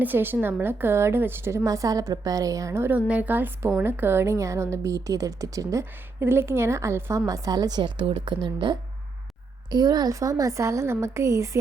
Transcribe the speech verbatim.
അതിനുശേഷം നമ്മൾ കേർഡ് വെച്ചിട്ടൊരു മസാല പ്രിപ്പയർ ചെയ്യുകയാണ്. ഒരു ഒന്നേകാൽ സ്പൂണ് കേർഡ് ഞാനൊന്ന് ബീറ്റ് ചെയ്തെടുത്തിട്ടുണ്ട്. ഇതിലേക്ക് ഞാൻ അൽഫാം മസാല ചേർത്ത് കൊടുക്കുന്നുണ്ട്. ഈ ഒരു അൽഫാം മസാല നമുക്ക് ഈസി